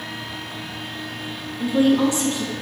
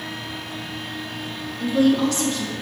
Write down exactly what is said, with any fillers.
Employee all secure.